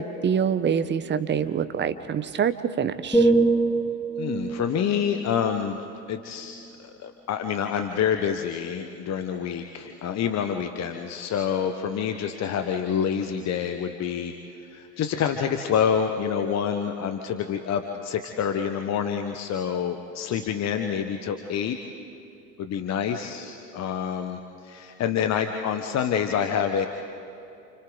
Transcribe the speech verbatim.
feel lazy Sunday look like from start to finish? Hmm, for me, um, it's uh, I mean, I- I'm very busy during the week, uh, even on the weekends. So for me, just to have a lazy day would be just to kind of take it slow. You know, one, I'm typically up at six thirty in the morning, so sleeping in maybe till eight would be nice. Um, and then I on Sundays I have a